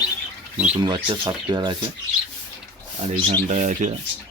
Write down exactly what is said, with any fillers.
নতুন বাচ্চা সাত পেয়ার আছে। আর এইখানটায় আছে